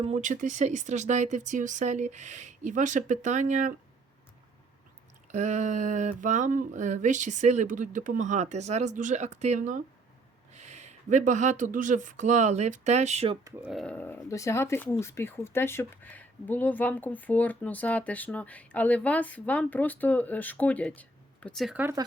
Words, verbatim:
мучитеся і страждаєте в цій оселі. І ваше питання, вам вищі сили будуть допомагати. Зараз дуже активно. Ви багато дуже вклали в те, щоб досягати успіху, в те, щоб було вам комфортно, затишно. Але вас, вам просто шкодять. По цих картах